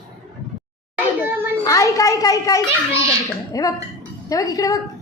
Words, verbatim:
ऐक ऐक ऐक ऐक हे बघ हे बघ इकडे बघ.